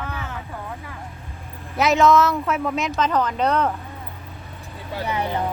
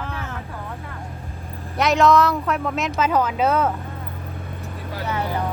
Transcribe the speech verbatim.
ยายลองคอยโมเมนต์ปลาถอนเด้อยายลอง